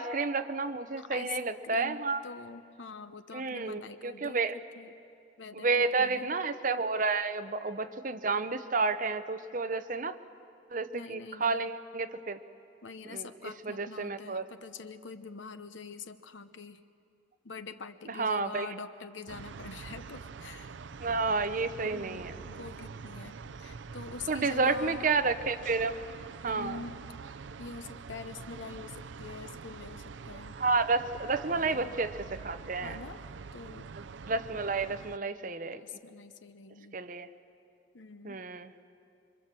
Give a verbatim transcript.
Ice cream रखना मुझे सही नहीं लगता है। आइसक्रीम हाँ। तो हाँ, वो तो अपने हुँ, मना ही कर क्योंकि दिया वे क्योंकि वेदर ठीक वेदर नहीं है। इतना ऐसे हो रहा है, ब बच्चों के एग्ज़ाम भी स्टार्ट हैं, तो उसकी वज़ह से ना जैसे नहीं, कि नहीं, खा नहीं। लेंगे तो फिर वही है ना, उम, सबका इस वज़ह अपना-अपना से मैं होता है, थोड़ा-सा पता चले कोई बीमार हो जाए ये सब खा के, बर्थडे पार्टी की हाँ, जगह वही डॉक्टर के जाना पड़ रहा है तो हाँ, ये सही नहीं है। वो ठीक नहीं है। तो तो उसकी डेज़र्ट में जगह क्या रखें फिर? हाँ। उम, ये हो सकता है, रसमलाई हो सकती है, रसगुल्ले हो सकते हैं, हाँ, रस रसमलाई बच्चे अच्छे से खाते है हैं। ना? तो रसमलाई रसमलाई सही रहेगी रसमलाई सही रहेगी। इसके लिए। हुँ। हम्म